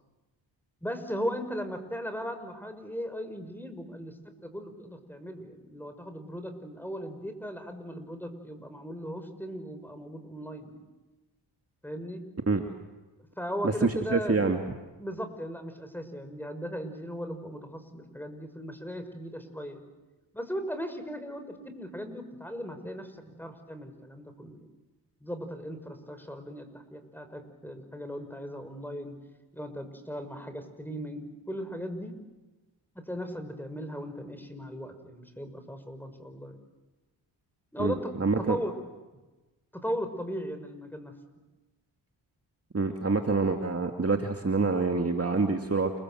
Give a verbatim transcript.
بس هو انت لما بتعلى بقى بعد المرحله دي ايه اي انجينير، بيبقى الستاك ده كله بتقدر تعمله، يعني اللي هو تاخد البرودكت من اول الداتا لحد ما البرودكت يبقى معمول له هوستنج ويبقى موجود اونلاين يعني. فاهمني؟ مم. فهو بس كده مش اساسي كده. يعني. بالظبط يعني، لا مش اساسي يعني، دي الداتا انجينير هو اللي بيبقى متخصص بالحاجات دي في المشاريع الكبيره شويه. بس وانت ماشي كده كده وانت بتبني الحاجات دي وبتتعلم، هتلاقي نفسك بتعرف تعمل الكلام ده كله يعني. تظبط الانفراستراكشر، البنيه التحتيه بتاعتك، الحاجه لو انت عايزها اونلاين، لو انت بتشتغل مع حاجه ستريمنج، كل الحاجات دي هتلاقي نفسك بتعملها وانت ماشي مع الوقت يعني، مش هيبقى فيها صعوبه ان شاء الله يعني. او ده مم. التط- عامة. التطور التطور الطبيعي يعني للمجال نفسه. مم. عامة أنا دلوقتي حاسس إن أنا يعني بقى عندي صورة